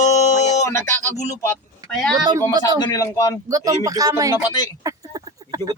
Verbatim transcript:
Oh, nagkakagulo pa. Hindi pa masyado nilang kwan. Gutom pa kami. Medyo gutom na pati.